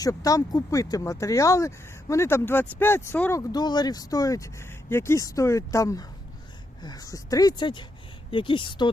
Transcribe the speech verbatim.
щоб там купити матеріали. Вони там двадцять п'ять сорок доларів стоять, якісь стоять там щось тридцять, якісь сто